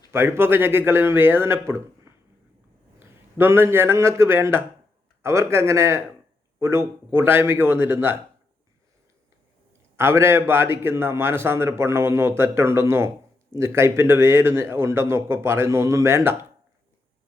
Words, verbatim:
പഴുപ്പൊക്കെ ഞെക്കിക്കളയുമ്പോൾ വേദനപ്പെടും. ഇതൊന്നും ജനങ്ങൾക്ക് വേണ്ട. അവർക്കങ്ങനെ ഒരു കൂട്ടായ്മയ്ക്ക് വന്നിരുന്നാൽ അവരെ ബാധിക്കുന്ന മാനസാന്തരപ്പെടണമെന്നോ തെറ്റുണ്ടെന്നോ കയ്പിൻ്റെ വേര് ഉണ്ടെന്നോ ഒക്കെ പറയുന്ന ഒന്നും വേണ്ട.